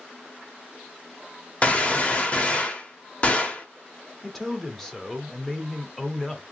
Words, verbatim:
I told him so and made him own up.